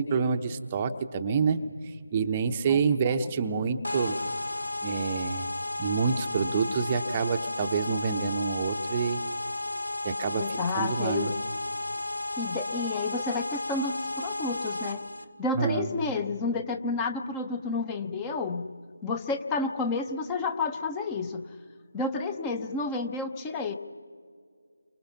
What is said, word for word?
problema de estoque também, né? E nem se investe muito é, em muitos produtos e acaba que talvez não vendendo um ou outro e, e acaba Exato, ficando lá. Né? E, e aí você vai testando os produtos, né? Deu três uhum. meses, um determinado produto não vendeu, você que está no começo, você já pode fazer isso. Deu três meses, não vendeu, tira ele.